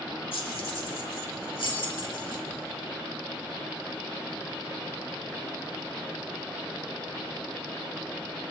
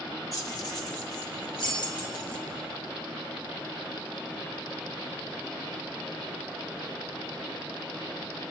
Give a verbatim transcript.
(no speech)